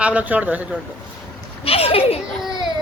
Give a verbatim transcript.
आप लोग छोड़ दो, ऐसे छोड़ दो।